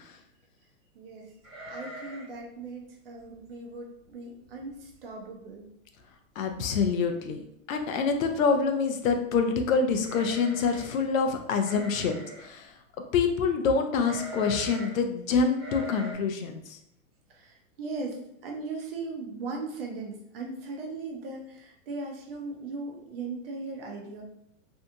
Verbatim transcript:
Yes, I think that means uh, we would be unstoppable. Absolutely. And another problem is that political discussions are full of assumptions. People don't ask questions, they jump to conclusions. Yes, and you say one sentence, and suddenly the they assume you entire idea.